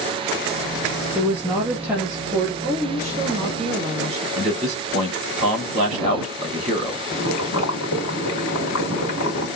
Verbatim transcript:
It was not a tennis court. Oh, you shall not be alone. And at this point, Tom flashed out like a hero.